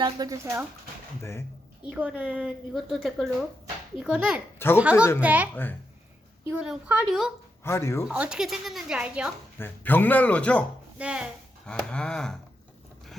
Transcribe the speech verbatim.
남겨주세요. 네. 이거는 이것도 댓글로. 이거는 작업대. 작업대. 네. 이거는 화류. 화류. 어떻게 생겼는지 알죠? 네. 벽난로죠? 네. 아하.